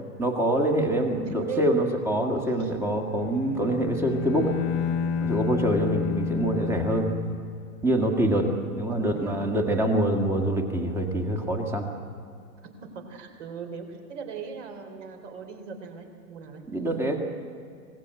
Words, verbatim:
nó có liên hệ với em, độ sale nó sẽ có độ sale nó sẽ có có có liên hệ với sale trên Facebook ấy. Chỉ có voucher cho mình thì mình sẽ mua sẽ rẻ hơn, như nó tùy đợt. Nếu mà đợt mà đợt này đang mùa mùa du lịch thì hơi thì hơi khó để săn. Ừ, nếu cái đợt đấy là nhà cậu đi đợt nào đấy, mùa nào đấy? Đợt đấy